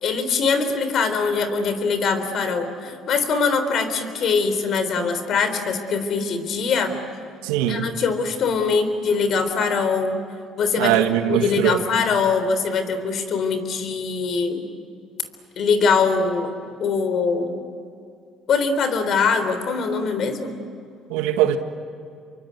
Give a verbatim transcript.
Ele tinha me explicado onde, onde é que ligava o farol, mas como eu não pratiquei isso nas aulas práticas, porque eu fiz de dia, Sim. eu não tinha o costume de ligar o farol. Você vai ah, ter o costume de ligar o farol, você vai ter o costume de ligar o, o, o limpador da água, como é o nome mesmo? O limpador